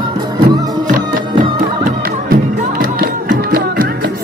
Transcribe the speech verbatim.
(no speech)